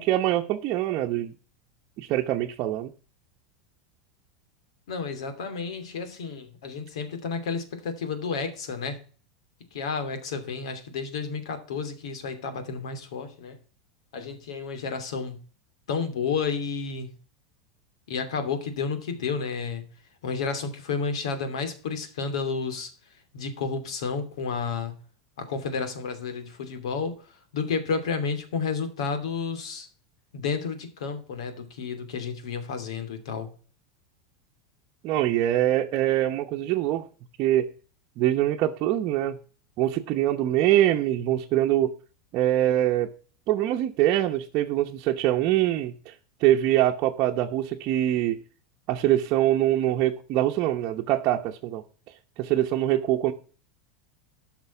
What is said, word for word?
que é a maior campeã, né? Do- historicamente falando. Não, exatamente. E assim, a gente sempre tá naquela expectativa do Hexa, né? De que, ah, o Hexa vem, acho que desde dois mil e quatorze que isso aí tá batendo mais forte, né? A gente tinha uma geração tão boa e, e acabou que deu no que deu, né? Uma geração que foi manchada mais por escândalos de corrupção com a, a Confederação Brasileira de Futebol do que propriamente com resultados dentro de campo, né? Do que, do que a gente vinha fazendo e tal. Não, e é, é uma coisa de louco, porque desde dois mil e quatorze, né, vão se criando memes, vão se criando é, problemas internos. Teve o lance do sete a um, teve a Copa da Rússia que a seleção não, não recu... da Rússia não, né, do Catar, peço perdão, que a seleção não recuou.